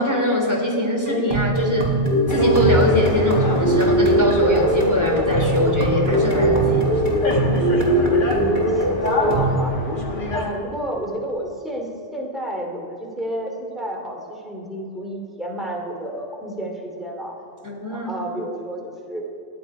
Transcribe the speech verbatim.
看那种小提琴的视频啊，就是自己多了解一些那种常识，然后等你到时候有机会来我再学，我觉得也还是来得及。但是不是什么不过我觉得我现现在有的这些兴趣爱好，其实已经足以填满我的空闲时间了。啊、嗯呃，比如说就是。